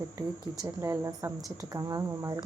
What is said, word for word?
கிச்சனில் எல்லாம் சமைச்சிட்ருக்காங்க அவங்க மருமக